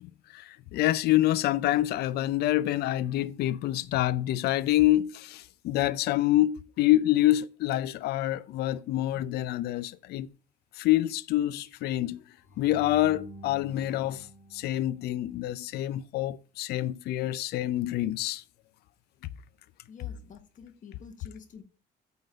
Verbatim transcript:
Yes, you know, sometimes I wonder when I did people start deciding that some pe- lives lives are worth more than others. It feels too strange. We are all made of same thing, the same hope, same fear, same dreams. Yes, but still people choose to